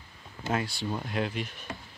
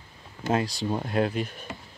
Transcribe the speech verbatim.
Nice and what have you.